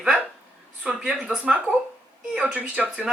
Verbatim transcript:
sul pieprz do smaku i oczywiście opcjonalnie